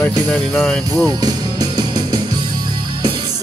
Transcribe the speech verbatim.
nineteen ninety-nine. Woo.